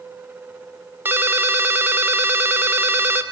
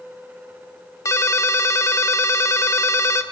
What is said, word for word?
(no speech)